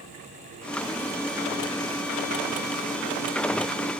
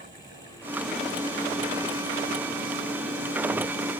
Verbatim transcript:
(no speech)